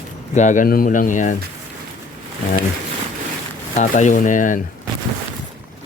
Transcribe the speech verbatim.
Gaganon mo lang yan. Yan. Tatayo na yan.